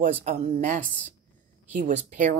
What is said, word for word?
was a mess. He was paranoid.